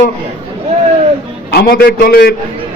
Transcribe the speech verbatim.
আমাদের দলের